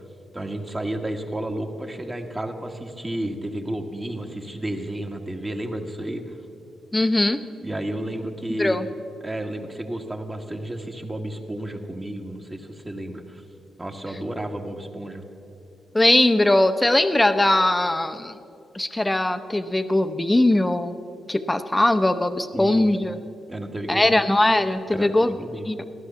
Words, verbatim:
Então a gente saía da escola louco para chegar em casa para assistir T V Globinho, assistir desenho na T V, lembra disso aí? Uhum. E aí eu lembro que Bro. é, eu lembro que você gostava bastante de assistir Bob Esponja comigo, não sei se você lembra. Nossa, eu adorava Bob Esponja. Lembro. Você lembra da... Acho que era T V Globinho que passava Bob Esponja? Hum, era T V Globinho. Era, não era? T V era Globinho.